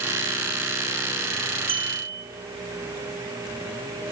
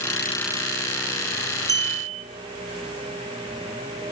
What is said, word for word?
(no speech)